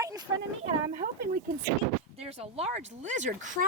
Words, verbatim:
right in front of me, and I'm hoping we can see there's a large lizard crawling.